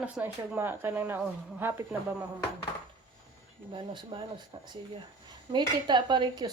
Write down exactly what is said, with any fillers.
Banos na siya kanang naong. Hapit na ba mahuman? Banos, banos na siya. May tita parikyos